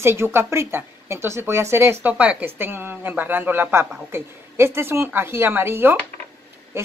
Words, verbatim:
dice yuca frita. Entonces voy a hacer esto para que estén embarrando la papa. Ok, este es un ají amarillo.